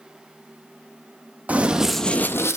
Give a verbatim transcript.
(no speech)